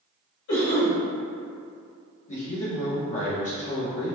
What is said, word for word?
The heathen Roman writers tell a great